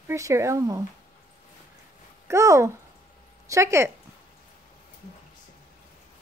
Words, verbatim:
Where's your Elmo? Go! Check it!